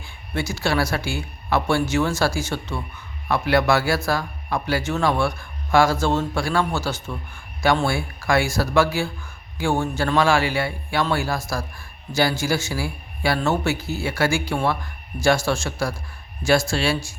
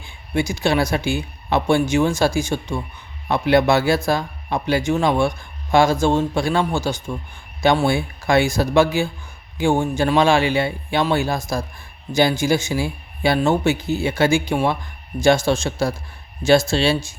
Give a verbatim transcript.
व्यतीत करण्यासाठी आपण जीवनसाथी शोधतो. आपल्या भाग्याचा आपल्या जीवनावर फार जवळून परिणाम होत असतो. त्यामुळे काही सद्भाग्य घेऊन जन्माला आलेल्या या महिला असतात, ज्यांची लक्षणे या नऊपैकी एखादी किंवा जास्त असू शकतात. ज्या स्त्रियांची